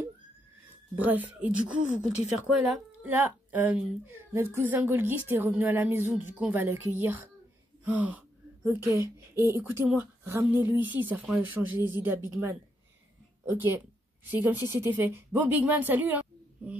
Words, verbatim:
Bref, et du coup, vous comptez faire quoi là? Là, euh, notre cousin Golgist est revenu à la maison, du coup on va l'accueillir. Oh, ok. Et écoutez-moi, ramenez-le ici, ça fera changer les idées à Big Man. Ok, c'est comme si c'était fait. Bon Big Man, salut hein.